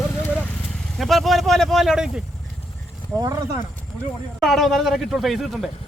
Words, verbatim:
പോലെ പോലെ പോലെ അവിടെ എനിക്ക് ഓർഡർ സാധനം ആടോ നല്ല തിരക്ക് കിട്ടുള്ളൂ ഫേസ് കിട്ടണ്ടേ